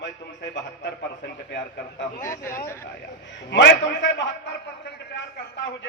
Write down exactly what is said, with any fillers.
मैं तुमसे बहत्तर परसेंट प्यार करता हूँ, मैं तुमसे बहत्तर परसेंट प्यार करता हूँ।